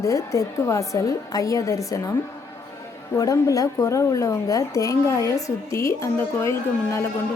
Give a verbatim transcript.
இது தெற்கு வாசல் ஐயா தரிசனம். உடம்புல குறை உள்ளவங்க தேங்காயை சுற்றி அந்த கோயிலுக்கு முன்னால் கொண்டு